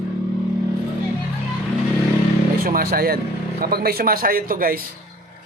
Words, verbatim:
May sumasayad. Kapag may sumasayad to guys,